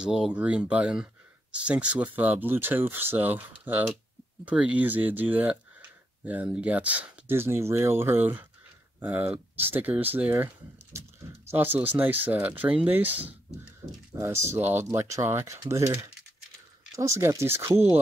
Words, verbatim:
a little green button. Syncs with uh, Bluetooth, so uh, pretty easy to do that. And you got Disney Railroad uh, stickers there. It's also this nice uh, train base. Uh, it's all electronic there. It's also got these cool